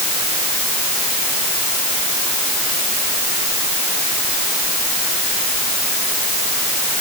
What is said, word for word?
(no speech)